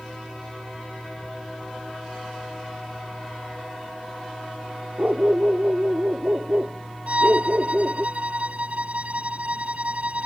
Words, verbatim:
(no speech)